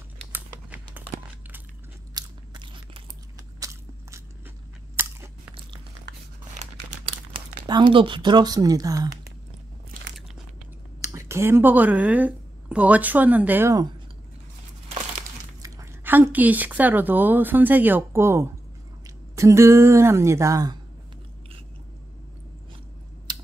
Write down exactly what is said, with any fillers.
빵도 부드럽습니다. 이렇게 햄버거를 먹어 치웠는데요. 한 끼 식사로도 손색이 없고 든든합니다.